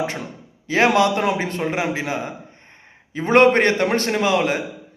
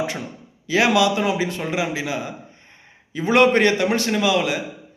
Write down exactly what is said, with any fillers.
மாற்றணும். ஏன் மாற்றணும் அப்படின்னு சொல்கிறேன் அப்படின்னா, இவ்வளோ பெரிய தமிழ் சினிமாவில்